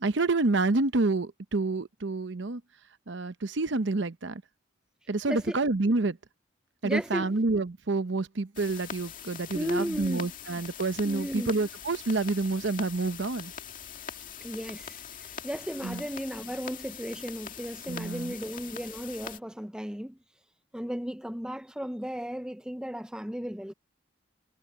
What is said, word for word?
I cannot even imagine to to to you know uh, to see something like that. It is so Yes, difficult to deal with. That your yes, it, family, your foremost people that you that you love the most, and the person who people who are supposed to love you the most, and have moved on. yes. Just Mm. imagine in our own situation, okay, just imagine Yeah. we don't, we are not here for some time. And when we come back from there, we think that our family will welcome.